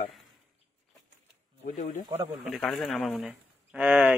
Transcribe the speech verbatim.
ওইটা ওইটা কটা বলবো কাটছে না আমার মনে হয়।